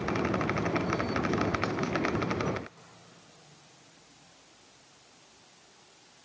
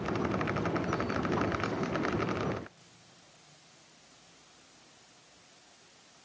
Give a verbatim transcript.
(no speech)